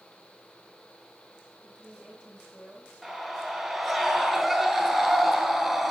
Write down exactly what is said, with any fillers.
eighteen twelve.